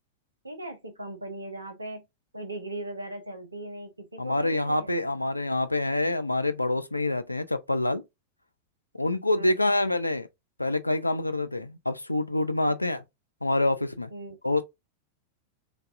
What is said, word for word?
ये क्या ऐसी कंपनी है जहाँ पे कोई डिग्री वगैरह चलती है? नहीं, किसी को भी हमारे नहीं यहाँ पे चलेगा। हमारे यहाँ पे है, हमारे पड़ोस में ही रहते हैं चप्पल लाल। उनको देखा हम्म। है मैंने। पहले कहीं काम करते थे, अब सूट वूट में आते हैं हमारे ऑफिस में। हम्म। और